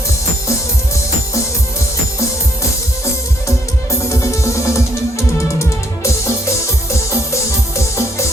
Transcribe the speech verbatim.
(no speech)